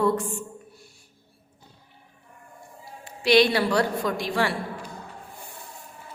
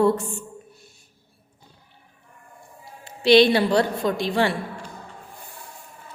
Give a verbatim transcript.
books, page number forty-one.